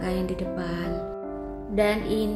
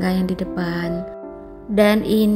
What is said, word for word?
yang di depan. Dan ini